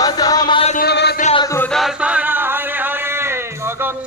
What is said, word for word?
समाधि विद्या सुदर्शन हरे हरे।